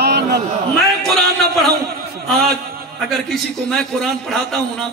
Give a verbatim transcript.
मैं कुरान ना पढ़ाऊं, आज अगर किसी को मैं कुरान पढ़ाता हूं ना